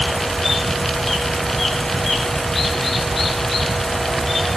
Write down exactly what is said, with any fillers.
(no speech)